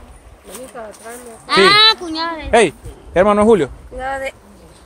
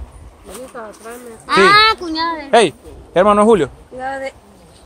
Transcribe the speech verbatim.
Ah, cuñada. Hey, hermano Julio.